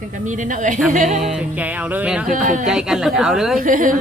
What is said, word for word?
ถึงก็มีได้เนาะเอ้ยถึงใจเอาเลยเนาะถึงใจกันแล้วก็เอาเลย